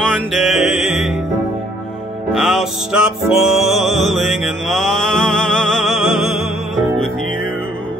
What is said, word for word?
One day I'll stop falling in love with you.